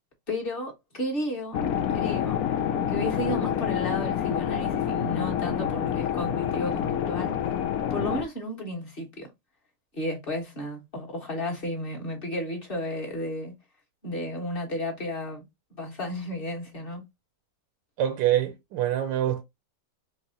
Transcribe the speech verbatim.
Pero creo, creo que hubiese ido más por el lado del psicoanálisis y no tanto por lo que es cognitivo-conductual, por lo menos en un principio. Y después, nada, o- ojalá sí me, me pique el bicho de, de, de una terapia basada en evidencia, ¿no? Ok, bueno, me gusta.